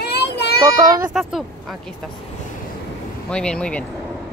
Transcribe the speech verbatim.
Coco, ¿dónde estás tú? Aquí estás. Muy bien, muy bien.